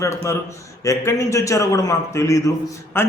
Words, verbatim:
పెడుతున్నారు, ఎక్కడి నుంచి వచ్చారో కూడా మాకు తెలియదు అని